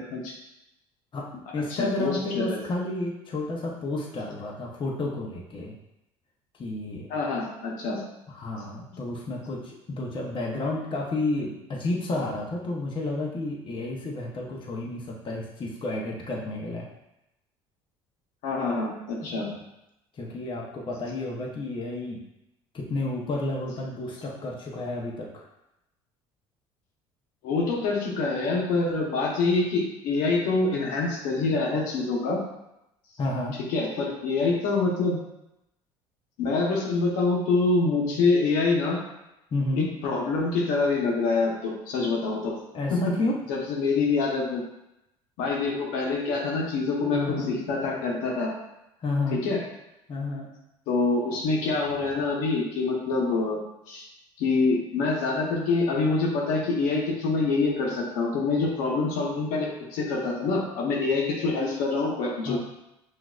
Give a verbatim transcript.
कुछ हाँ, अच्छी इंस्टाग्राम पे पोस्ट जो बस है। खाली एक छोटा-सा पोस्ट डाल रहा था फ़ोटो को लेके कि हाँ, हाँ, अच्छा। हाँ, तो उसमें कुछ दो चार बैकग्राउंड काफ़ी अजीब-सा आ रहा था, तो मुझे लगा कि एआई से बेहतर कुछ हो ही नहीं सकता इस चीज़ को एडिट करने के लिए। हाँ, हाँ, हाँ, अच्छा। क्योंकि आपको पता ही होगा कि एआई कितने ऊपर लेवल तक बूस्ट अप कर चुका है अभी तक। वो तो कर चुका है यार, पर बात यही है कि एआई तो इनहेंस कर ही रहा है चीजों का। हाँ हाँ। ठीक है, पर एआई का मतलब, मैं अगर सच बताऊं तो मुझे एआई ना हम्म हम्म। एक प्रॉब्लम की तरह ही लग रहा है अब तो, सच बताऊं तो। ऐसा क्यों? जब से मेरी भी आदत है। भाई देखो, पहले क्या था ना, चीजों को मैं हाँ खुद हाँ सीखता था, करता था। हाँ हाँ ठीक है। हाँ हाँ तो उसमें क्या हो रहा है ना अभी कि मतलब कि मैं ज्यादा करके अभी मुझे पता है कि एआई के थ्रू मैं ये ये कर सकता हूँ, तो मैं जो प्रॉब्लम सॉल्विंग पहले खुद से करता था ना, अब मैं एआई के थ्रू हेल्प कर रहा हूँ जो हाँ